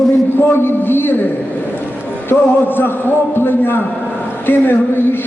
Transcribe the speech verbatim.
Він коїть віри, того захоплення тими героїчними